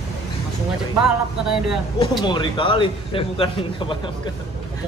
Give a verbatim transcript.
Langsung ngajak balap katanya dia. Oh, mau ngeri kali. Saya bukan balap kan.